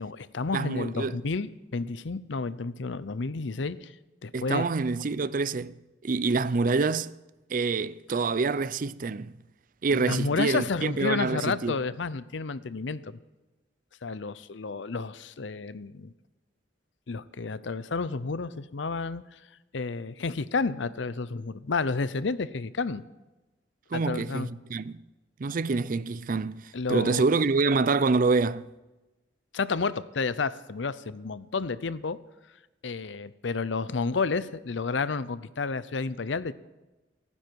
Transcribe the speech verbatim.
No, estamos Las en el mu- dos mil veinticinco, no, dos mil veintiuno, dos mil dieciséis, después Estamos en el siglo trece y, y las murallas eh, todavía resisten y las murallas resistieron, se siempre rompieron van a hace rato, resistir. además no tienen mantenimiento. O sea, los, lo- los, eh, los que atravesaron sus muros se llamaban eh, Gengis Khan atravesó sus muros. Va, los descendientes de Gengis Khan ¿Cómo que Gengis atravesaron. Khan? No sé quién es Gengis Khan, pero te aseguro que Lo, lo voy a matar cuando lo vea. ya está muerto, o sea, ya está, se murió hace un montón de tiempo, eh, pero los mongoles lograron conquistar la ciudad imperial de